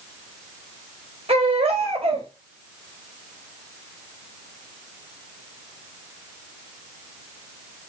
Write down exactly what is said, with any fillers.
(no speech)